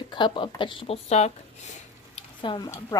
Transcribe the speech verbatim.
A cup of vegetable stock, some broccoli.